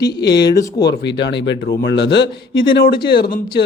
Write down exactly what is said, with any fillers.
ഏഴ് സ്ക്വയർ ഫീറ്റാണ് ഈ ബെഡ്റൂം ഉള്ളത്. ഇതിനോട് ചേർന്നും